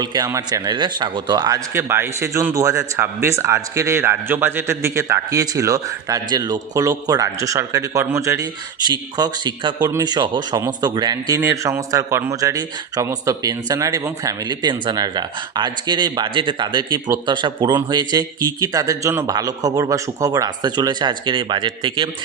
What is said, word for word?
সকলকে আমার চ্যানেলে স্বাগত। আজকে বাইশে জুন দু হাজার ছাব্বিশ আজকের এই রাজ্য বাজেটের দিকে তাকিয়েছিল রাজ্যের লক্ষ লক্ষ রাজ্য সরকারি কর্মচারী, শিক্ষক, শিক্ষাকর্মী সহ সমস্ত গ্র্যান্টিনের সংস্থার কর্মচারী, সমস্ত পেনশনার এবং ফ্যামিলি পেনশনাররা। আজকের এই বাজেটে তাদের কি প্রত্যাশা পূরণ হয়েছে, কি কি তাদের জন্য ভালো খবর বা সুখবর আসতে চলেছে আজকের এই বাজেট থেকে,